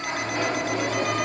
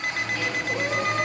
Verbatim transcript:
(no speech)